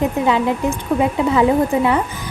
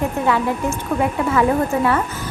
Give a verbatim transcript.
ক্ষেত্রে রান্নার টেস্ট খুব একটা ভালো হতো না।